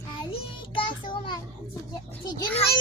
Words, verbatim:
Halika, Suman. Si, si Junwel